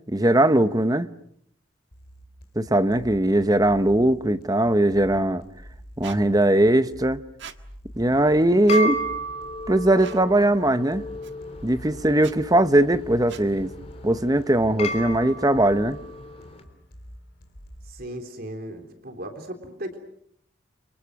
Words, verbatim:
e gerar lucro, né? Você sabe, né? Que ia gerar um lucro e tal, ia gerar uma renda extra. E aí precisaria trabalhar mais, né? Difícil seria o que fazer depois, assim. Você nem ter uma rotina mais de trabalho, né? Sim, sim. Tipo, a pessoa tem que